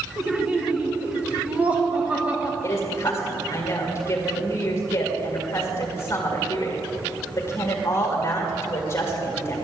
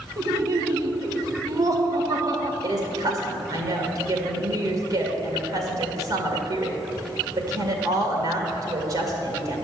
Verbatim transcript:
It is the custom, I know, to give the New Year's gift and the present in the summer period, but can it all amount to a just and